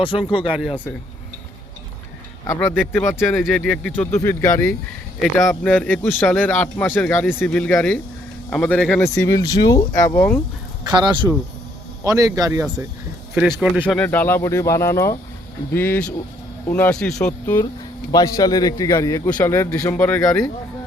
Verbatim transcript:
অসংখ্য গাড়ি আছে। আপনারা দেখতে পাচ্ছেন এই যে এটি একটি চোদ্দো ফিট গাড়ি। এটা আপনার একুশ সালের আট মাসের গাড়ি, সিভিল গাড়ি। আমাদের এখানে সিভিল শু এবং খাড়া শু অনেক গাড়ি আছে। ফ্রেশ কন্ডিশনের ডালা বডি বানানো, বিশ উনআশি সত্তর বাইশ সালের একটি গাড়ি, একুশ সালের ডিসেম্বরের গাড়ি।